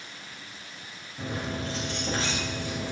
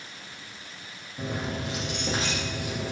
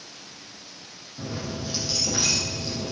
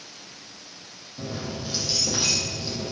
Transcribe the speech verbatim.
(no speech)